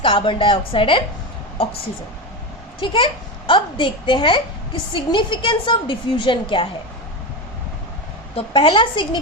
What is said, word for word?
Carbon dioxide and oxygen. ठीक है, अब देखते हैं कि सिग्निफिकेंस ऑफ डिफ्यूजन क्या है। तो पहला सिग्निफिकेंस